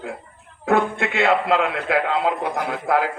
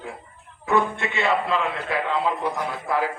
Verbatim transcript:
প্রত্যেকে আপনারা নেতা, আমার কথা নয়, তারেক